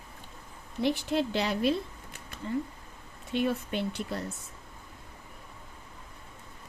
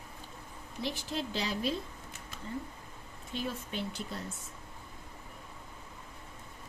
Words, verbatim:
Next है devil and three of pentacles.